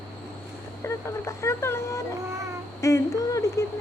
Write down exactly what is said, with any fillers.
എന്തോ പഠിക്കുന്നത്?